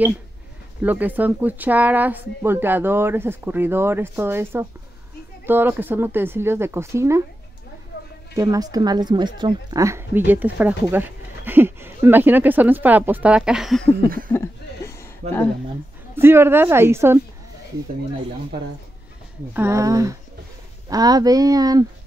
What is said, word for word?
Bien, lo que son cucharas, volteadores, escurridores, todo eso, todo lo que son utensilios de cocina. ¿Qué más, qué más les muestro? Ah, billetes para jugar. Me imagino que son es para apostar acá. Van de la mano. Sí, ¿verdad? Sí. Ahí son. Sí, también hay lámparas. Ah, ah, vean.